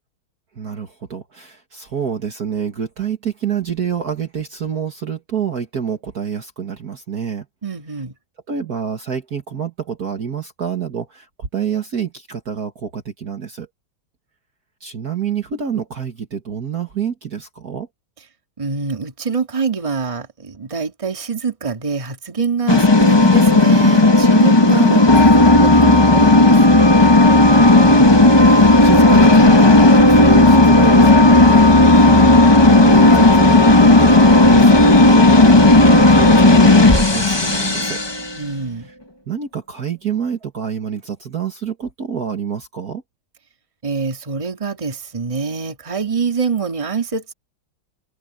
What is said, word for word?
なるほど。そうですね。具体的な事例を挙げて質問すると、相手も答えやすくなりますね。うんうん。例えば、最近困ったことはありますかなど、答えやすい聞き方が効果的なんです。ちなみに普段の会議ってどんな雰囲気ですか？うん、うちの会議はだいたい静かで発言が少なめですね。沈黙が多続くことが多いんです。静かな会議だと発言しづらいですよね。なので雑談とか小話題を交えると空気も和らぎやすくなるんです。うん。何か会議前とか合間に雑談することはありますか？えーそれがですね、会議前後に挨拶